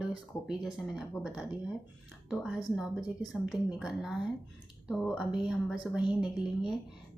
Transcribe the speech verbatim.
Copy जैसे मैंने आपको बता दिया है। तो आज नौ बजे के समथिंग निकलना है, तो अभी हम बस वहीं निकलेंगे।